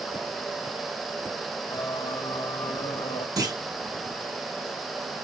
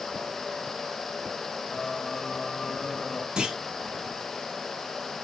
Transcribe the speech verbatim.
(no speech)